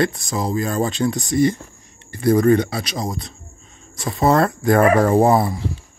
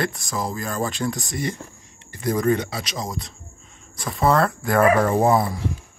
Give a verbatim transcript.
So we are watching to see if they would really hatch out. So far, they are very warm.